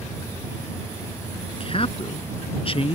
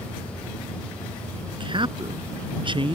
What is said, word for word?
Captain, change